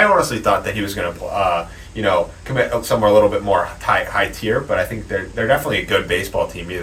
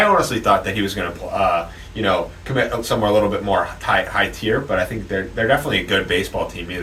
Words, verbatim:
I honestly thought that he was going to, uh, you know, commit somewhere a little bit more high, high tier, but I think they're they're definitely a good baseball team.